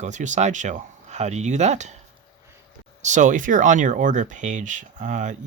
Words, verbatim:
go through Sideshow. How do you do that? So if you're on your order page, uh,